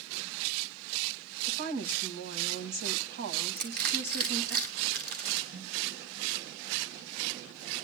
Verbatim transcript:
If I need some more oil in Saint Paul's, there's just something